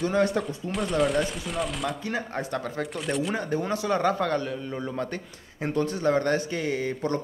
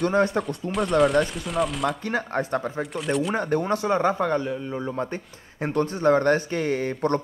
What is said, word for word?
Y una vez te acostumbras, la verdad es que es una máquina. Ahí está, perfecto. De una, de una sola ráfaga lo, lo, lo maté. Entonces la verdad es que por lo